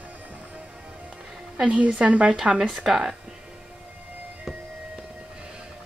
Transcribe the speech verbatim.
and he's done by Thomas Scott.